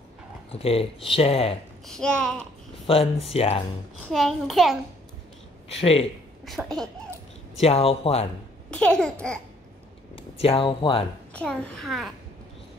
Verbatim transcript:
OK share share 分享分享 trade 交换交换交换